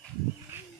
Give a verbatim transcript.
(no speech)